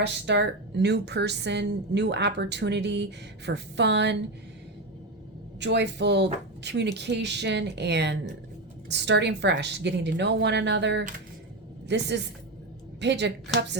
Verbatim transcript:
fresh start, new person, new opportunity for fun, joyful communication, and starting fresh, getting to know one another. This is Page of Cups